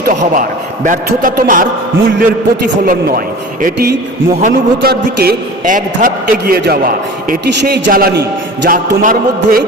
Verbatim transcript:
হবার ব্যর্থতা তোমার মূল্যের প্রতিফলন নয়, এটি মহানুভবতার দিকে এক ধাপ এগিয়ে যাওয়া। এটি সেই জ্বালানি যা তোমার মধ্যে